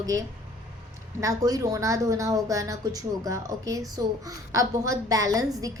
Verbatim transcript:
गे, ना कोई रोना धोना होगा, ना कुछ होगा। ओके, सो आप बहुत बैलेंस दिख